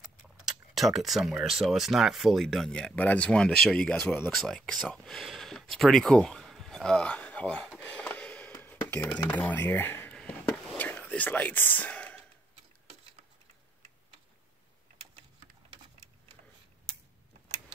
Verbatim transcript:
tuck it somewhere. So it's not fully done yet, but I just wanted to show you guys what it looks like. So it's pretty cool. Uh, hold on. Get everything going here. Turn on these lights.